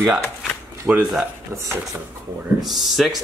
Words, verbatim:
We got, what is that? That's six and a quarter. Six